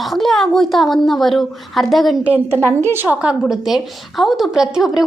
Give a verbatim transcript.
ಆಗಲೇ ಆಗೋಯ್ತಾ ಒನ್ ಅವರು ಅರ್ಧ ಗಂಟೆ ಅಂತ ನನಗೆ ಶಾಕ್ ಆಗಿಬಿಡುತ್ತೆ. ಹೌದು, ಪ್ರತಿಯೊಬ್ಬರಿಗೂ